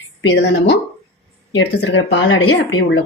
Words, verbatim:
இப்போ இதெல்லாம் நம்ம எடுத்து வச்சிருக்கிற பாலாடையை அப்படியே உள்ள